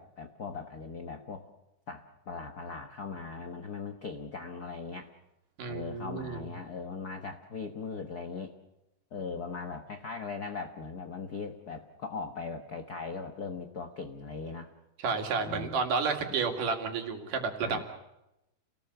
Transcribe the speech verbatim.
แบบพวกแบบอาจจะมีแบบพวกสัตว์ประหลาดประหลาดเข้ามามันทำไมมันเก่งจังอะไรเงี้ยอืเออเข้ามาเงี้ยมเออมันมาจากทวีปมืดอะไรอย่างงี้เออประมาณแบบคล้ายๆกันเลยนะแบบเหมือนแบบวันพีซแบบก็ออกไปแบบไกลๆก็แบบเริ่มมีตัวเก่งอะไรอย่างงี้นะใช่ใช่เหมือนตอนตอนแรกสเกลพลังมันจะอยู่แค่แบบระดับ